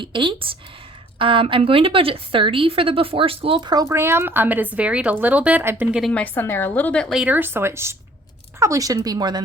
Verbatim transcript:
eight. Um, I'm going to budget thirty for the before school program. Um, it has varied a little bit. I've been getting my son there a little bit later, so it sh- probably shouldn't be more than